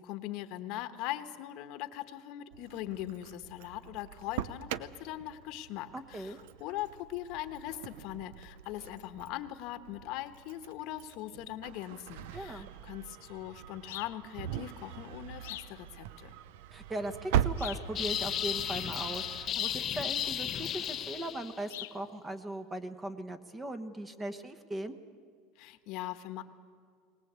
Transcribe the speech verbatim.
Kombiniere Na Reisnudeln oder Kartoffeln mit übrigen Gemüsesalat oder Kräutern und würze dann nach Geschmack. Okay. Oder probiere eine Restepfanne. Alles einfach mal anbraten mit Ei, Käse oder Soße dann ergänzen. Ja. Du kannst so spontan und kreativ kochen ohne feste Rezepte. Ja, das klingt super, das probiere ich auf jeden Fall mal aus. Aber gibt es da irgendwie so typische Fehler beim Restekochen, also bei den Kombinationen, die schnell schief gehen? Ja, für, ma